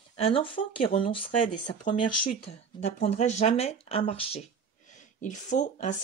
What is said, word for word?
Un enfant qui renoncerait dès sa première chute n'apprendrait jamais à marcher. Il faut un